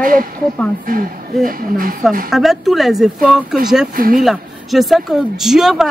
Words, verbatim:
Elle est trop pensive, et mon enfant. Avec tous les efforts que j'ai fournis là, je sais que Dieu va